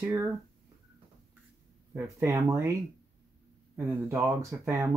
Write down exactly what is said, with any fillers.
here. We have family, and then the dog's a family.